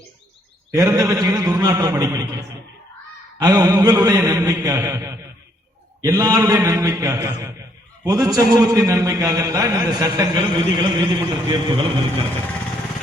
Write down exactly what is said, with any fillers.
திறந்து வச்சீங்கன்னா துர்நாற்றம் அடிக்கும். ஆக உங்களுடைய நன்மைக்காக, எல்லாருடைய நன்மைக்காக, பொது சமூகத்தின் நன்மைக்காகத்தான் இந்த சட்டங்களும் விதிகளும் நீதிமன்ற தீர்ப்புகளும் இருக்கிறது.